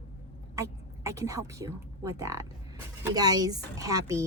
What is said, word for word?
I, I can help you with that. You guys, happy